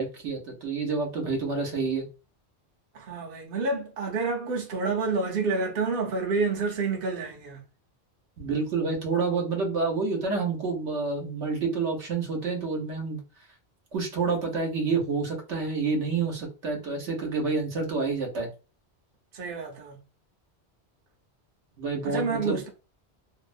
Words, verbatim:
किया था, तो ये जवाब तो भाई तुम्हारा सही है। हाँ भाई, मतलब अगर आप कुछ थोड़ा बहुत लॉजिक लगाते हो ना, फिर भी आंसर सही निकल जाएंगे। बिल्कुल भाई, थोड़ा बहुत मतलब अ, वही होता है ना, हमको मल्टीपल ऑप्शंस होते हैं तो उनमें हम कुछ थोड़ा पता है कि ये हो सकता है ये नहीं हो सकता है, तो ऐसे करके भाई आंसर तो आ ही जाता है। सही बात है। भाई अच्छा बहुत मैं मतलब। पूछता